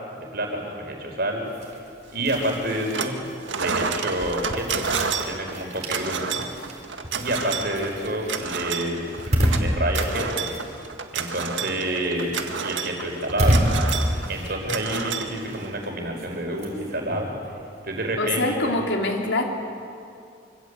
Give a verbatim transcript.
en plan lo hemos hecho sal y aparte de eso le he hecho queso, tiene como un toque dulce y aparte de eso le, le rayo queso, entonces y el queso es salado, entonces ahí existe como una combinación de dulce y salado. Entonces, de repente, o sea, como que mezclar